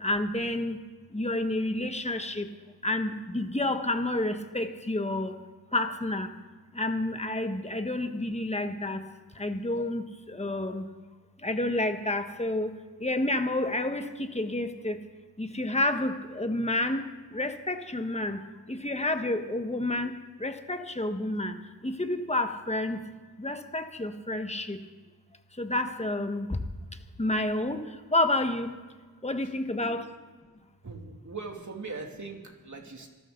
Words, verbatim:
and then you're in a relationship and the girl cannot respect your partner. um i i don't really like that. I don't um I don't like that. So yeah, me, I'm al- I always kick against it. If you have a, a man, respect your man. If you have a, a woman, respect your woman. If you people are friends, respect your friendship. So that's um my own. What about you? What do you think about? Well, for me, I think like you